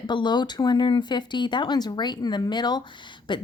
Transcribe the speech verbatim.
below two hundred fifty. That one's right in the middle, but